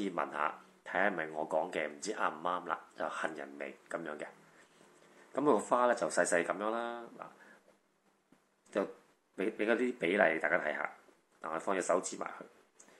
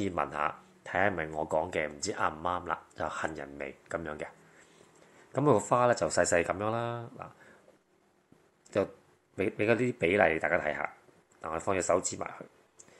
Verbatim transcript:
問下，睇下係咪我講嘅，唔知啱唔啱啦，就杏仁味咁樣嘅。咁佢個花咧就細細咁樣啦，嗱，就俾俾嗰啲比例大家睇下。嗱，我放隻手指埋去，